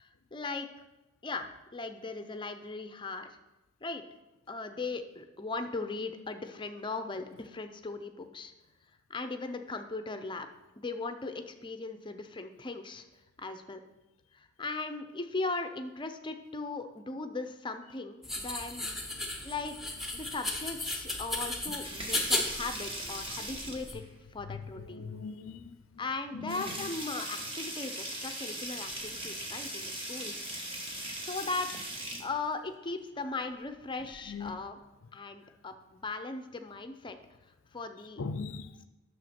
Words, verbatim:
Like, yeah, like there is a library hour, right? Uh, they want to read a different novel, different storybooks, and even the computer lab. They want to experience the different things as well. And if you are interested to do this something, then like the subjects also make a habit or habituated for that routine. And there are some uh, activities, extracurricular activities, right, in the schools, so that uh, it keeps the mind refresh uh, and a balanced mindset for the